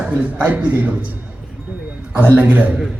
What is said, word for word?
Type ചെയ്ത് വെച്ച്. അതല്ലെങ്കിൽ